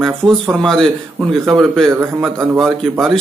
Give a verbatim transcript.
महफूज फरमा दे, उनके कब्र पे रहमत अनवार की बारिश